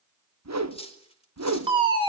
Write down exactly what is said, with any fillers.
(no speech)